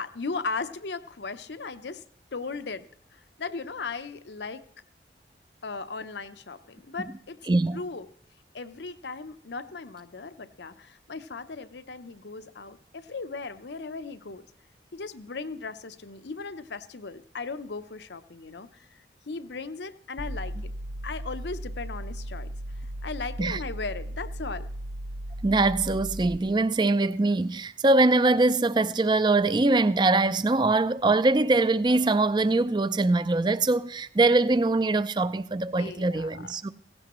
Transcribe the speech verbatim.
You asked me a question, I just told it that you know I like uh, online shopping, but it's Yeah. true. Every time, not my mother, but yeah, my father, every time he goes out, everywhere, wherever he goes, he just bring dresses to me. Even on the festivals, I don't go for shopping, you know. He brings it and I like it. I always depend on his choice. I like it and I wear it. That's all. That's so sweet. Even same with me. So whenever this uh, festival or the event arrives, no, al already there will be some of the new clothes in my closet. So there will be no need of shopping for the particular event. Yeah. So